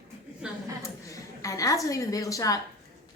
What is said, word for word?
And after leaving the bagel shop,